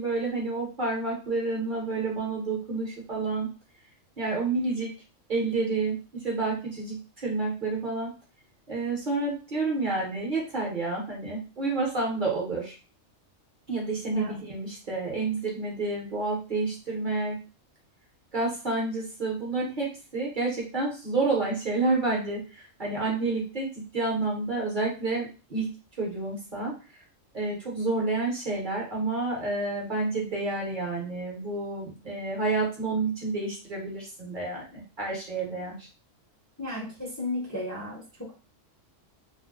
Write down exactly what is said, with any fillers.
Böyle, hani, o parmaklarınla, böyle, bana dokunuşu falan, yani, o minicik elleri, işte, daha küçücük tırnakları falan. Eee, sonra diyorum, yani, yeter ya, hani, uyumasam da olur. Ya da, işte, ne Ya. bileyim, işte, emzirmedir, bu alt değiştirme, gaz sancısı, bunların hepsi gerçekten zor olan şeyler bence. Hani, annelikte ciddi anlamda özellikle ilk çocuğumsa, eee, çok zorlayan şeyler ama, eee, bence değer yani. Bu, eee, hayatını onun için değiştirebilirsin de yani. Her şeye değer. Yani, kesinlikle ya. Çok